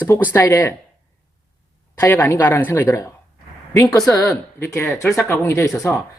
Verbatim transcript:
스포크 스타일의 타이어가 아닌가라는 생각이 들어요. 링 끝은 이렇게 절삭 가공이 되어 있어서